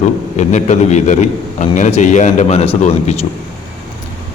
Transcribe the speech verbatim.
എന്നിട്ടത് വിതറി. അങ്ങനെ ചെയ്യാൻ എൻ്റെ മനസ്സ് തോന്നിപ്പിച്ചു.